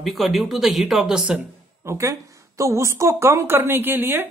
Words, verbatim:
Because due to the heat of the sun. Okay, तो उसको कम करने के लिए